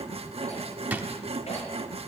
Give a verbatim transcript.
(no speech)